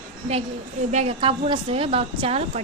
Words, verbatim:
ব্যাগে এই ব্যাগে কাপড় আছে বাচ্চার।